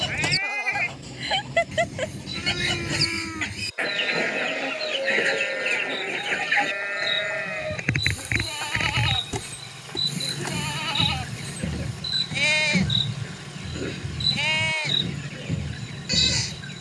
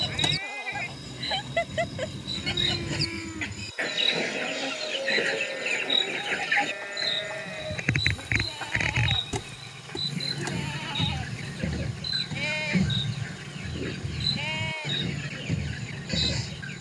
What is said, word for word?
(no speech)